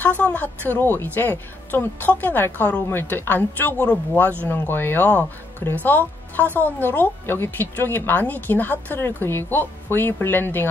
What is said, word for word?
사선 하트로 이제 좀 턱의 날카로움을 안쪽으로 모아주는 거예요. 그래서 사선으로 여기 뒤쪽이 많이 긴 하트를 그리고 V 블렌딩